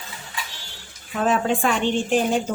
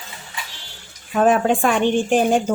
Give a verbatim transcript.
હવે આપણે સારી રીતે એને